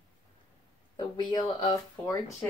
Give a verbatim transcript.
The Wheel of Fortune.